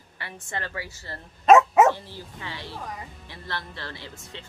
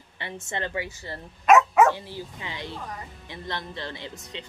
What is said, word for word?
and celebration in the U K, in London, it was fifty